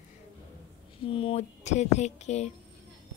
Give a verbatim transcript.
মধ্যে থেকে